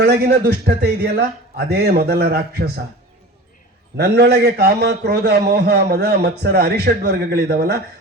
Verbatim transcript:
ಒಳಗಿನ ದುಷ್ಟತೆ ಇದೆಯಲ್ಲ, ಅದೇ ಮೊದಲ ರಾಕ್ಷಸ. ನನ್ನೊಳಗೆ ಕಾಮ, ಕ್ರೋಧ, ಮೋಹ, ಮದ, ಮತ್ಸರ, ಅರಿಷಡ್ ವರ್ಗಗಳಿದಾವಲ್ಲ,